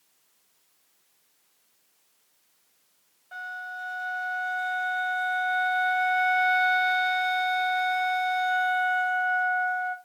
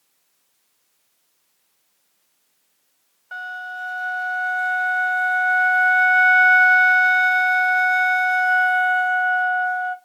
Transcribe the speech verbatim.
(no speech)